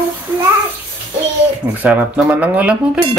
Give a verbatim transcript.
Masarap naman ang ulam mo, babe.